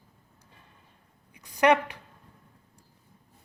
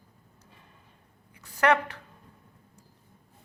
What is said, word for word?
except